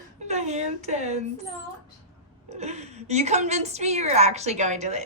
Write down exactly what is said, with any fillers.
The Hamptons. Not. You convinced me you were actually going to